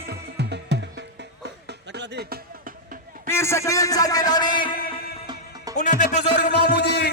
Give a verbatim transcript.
पीर शकील साहब गिलानी, उन्हें दे बुजुर्ग मामू जी